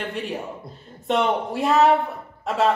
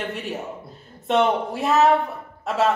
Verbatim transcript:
video. So we have about